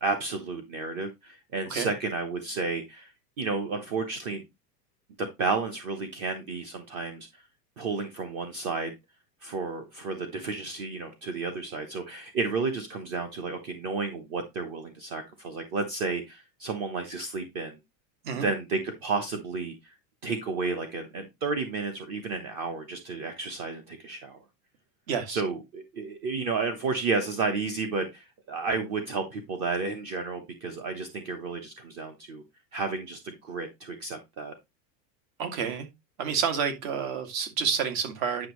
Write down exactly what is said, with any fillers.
absolute narrative. And Okay. second, I would say, you know, unfortunately, the balance really can be sometimes pulling from one side for for the deficiency, you know, to the other side. So it really just comes down to like, okay, knowing what they're willing to sacrifice. Like, let's say someone likes to sleep in, Mhm. then they could possibly take away like a, a thirty minutes or even an hour just to exercise and take a shower. Yes. So, i- i- you know, unfortunately, yes, it's not easy, but I would tell people that in general because I just think it really just comes down to having just the grit to accept that. Okay. I mean, sounds like uh, s- just setting some priorities.